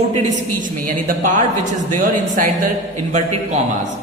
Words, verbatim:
quoted speech में यानी the part which is there inside the inverted commas